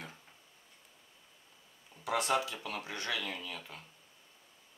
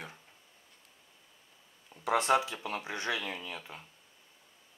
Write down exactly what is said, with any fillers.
Просадки по напряжению нету.